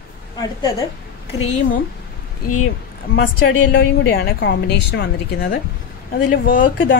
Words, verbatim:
അടുത്തത് ക്രീമും ഈ മസ്റ്റേർഡ് യെല്ലോയും കൂടിയാണ് കോമ്പിനേഷൻ വന്നിരിക്കുന്നത്. അതിൽ വർക്ക് ഇതാ